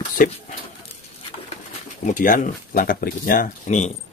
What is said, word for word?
Sip. Kemudian langkah berikutnya ini